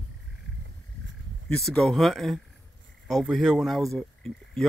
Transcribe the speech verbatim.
Used to go hunting over here when I was a young